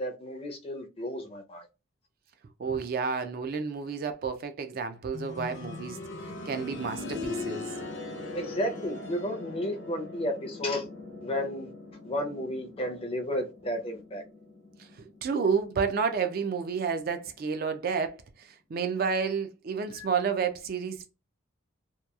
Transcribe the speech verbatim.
That movie still blows my mind. Oh, yeah, Nolan movies are perfect examples of why movies can be masterpieces. Exactly. You don't need twenty episodes when one movie can deliver that impact. True, but not every movie has that scale or depth. Meanwhile, even smaller web series